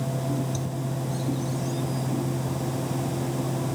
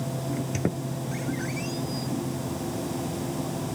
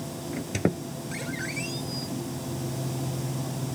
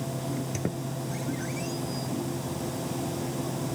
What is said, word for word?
(no speech)